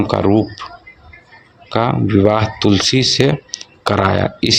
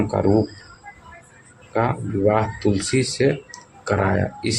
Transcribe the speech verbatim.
का रूप का विवाह तुलसी से कराया। इस